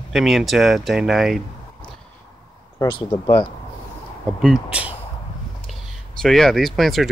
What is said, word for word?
Pin me into day night. Cross with a butt. A boot. So yeah, these plants are